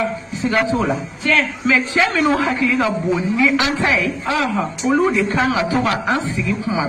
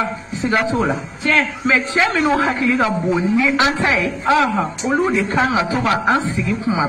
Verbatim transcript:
Sigatola. Tiens, mais tiens, mais nous hakili ka boni antai. Ah, olu de kan ka to ka an sigi kuma